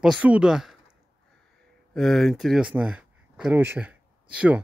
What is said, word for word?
посуда э, интересная. Короче, все.